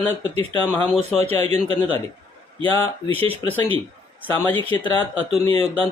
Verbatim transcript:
प्रतिष्ठा महामहोत्सवाचे आयोजन करण्यात आले। या विशेष प्रसंगी सामाजिक क्षेत्रात अतुलनीय योगदान